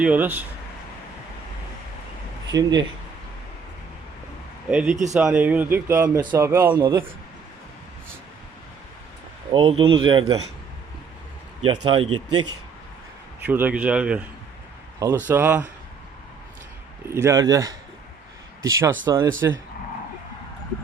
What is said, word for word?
diyoruz. Şimdi elli iki saniye yürüdük, daha mesafe almadık. Olduğumuz yerde yatay gittik. Şurada güzel bir halı saha. İleride diş hastanesi.